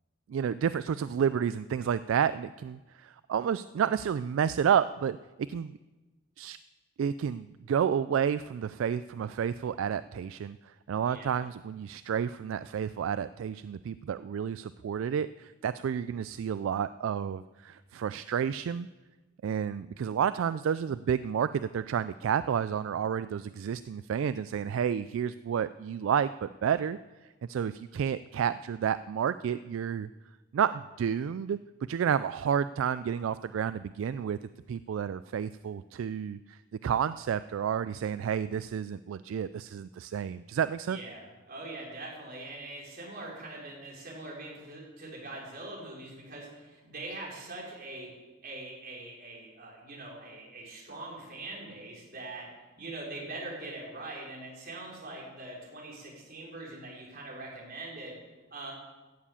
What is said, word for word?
you know, different sorts of liberties and things like that, and it can almost not necessarily mess it up, but it can it can go away from the faith, from a faithful adaptation. And a lot of times when you stray from that faithful adaptation, the people that really supported it, that's where you're going to see a lot of frustration. And because a lot of times those are the big market that they're trying to capitalize on, are already those existing fans and saying, hey, here's what you like, but better. And so if you can't capture that market, you're not doomed, but you're going to have a hard time getting off the ground to begin with if the people that are faithful to the concept are already saying, hey, this isn't legit, this isn't the same. Does that make sense? Yeah. Oh yeah, definitely. And it's similar, kind of in a similar vein to the, to the Godzilla movies, because they have such a a a a uh, you know a a strong fan base that, you know, they better get it right. And it sounds like the twenty sixteen version that you kind of recommended. Um,